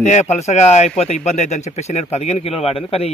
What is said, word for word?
పలసగా అయిపోతే ఇబ్బంది అయిందని చెప్పేసి నేను పదిహేను కిలోలు వాడాను. కానీ